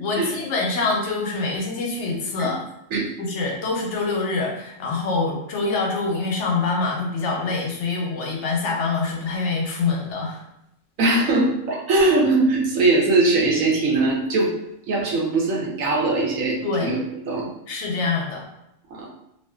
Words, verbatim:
我基本上就是每个星期去一次，就是都是周六日，然后周一到周五因为上班嘛会比较累，所以我一般下班了是不太愿意出门的。所以也是选一些体能就要求不是很高的一些体育对，活动是这样的。啊。